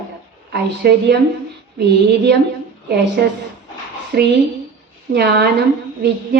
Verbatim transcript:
ഐശ്വര്യം, വീര്യം, യശസ്, ശ്രീ, ജ്ഞാനം, വിജ്ഞാനം